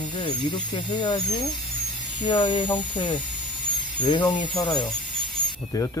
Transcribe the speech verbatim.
근데 이렇게 해야지 시야의 형태, 외형이 살아요. 어때요?